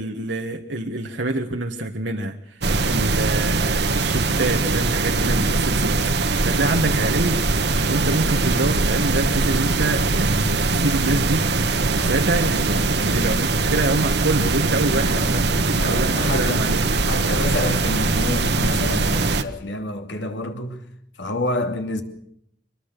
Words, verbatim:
ال- الخامات اللي كنا مستخدمينها، الشفتات اللي هي الحاجات اللي من السلسلة، هتلاقي عندك أقل، وأنت ممكن تزود الأقل ده بحيث إن أنت يعني تسيب الناس دي ساعتها يعني يبقى كده هم على الكل، وأنت أول واحد عملت أول واحد عمل ده عليك. عشان مثلا الانيميشن مثلا الافلام او كده برضه، فهو بالنسبه